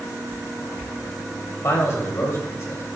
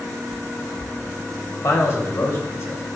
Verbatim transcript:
Files of the Rose Pizza.